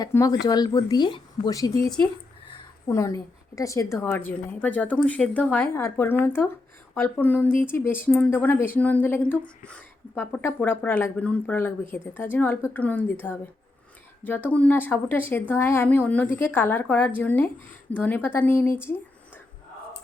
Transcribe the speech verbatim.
এক মগ জল দিয়ে বসিয়ে দিয়েছি উনুনে এটা সেদ্ধ হওয়ার জন্য। এবার যতক্ষণ সেদ্ধ হয় আর পরিমাণত অল্প নুন দিয়েছি, বেশি নুন দেবো না, বেশি নুন দিলে কিন্তু পাঁপড়টা পোড়া পোড়া লাগবে, নুন পোড়া লাগবে খেতে, তার জন্য অল্প একটু নুন দিতে হবে। যতক্ষণ না সাবুটা সেদ্ধ হয় আমি অন্যদিকে কালার করার জন্যে ধনেপাতা নিয়ে নিয়েছি।